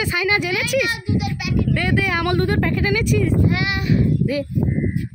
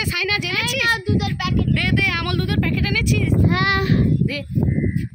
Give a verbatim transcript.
সাইনা জেনেছিস? দে দে আমল দুধের প্যাকেট এনেছিস? হ্যাঁ দে।